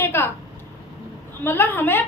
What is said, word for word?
का मतलब हमें